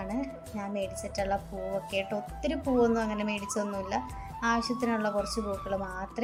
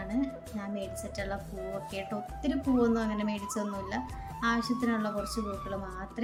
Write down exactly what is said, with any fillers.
ആണ് ഞാൻ മേടിച്ചിട്ടുള്ള പൂവൊക്കെ കേട്ടോ. ഒത്തിരി പൂവൊന്നും അങ്ങനെ മേടിച്ചൊന്നുമില്ല, ആവശ്യത്തിനുള്ള കുറച്ച് പൂക്കൾ മാത്രമേ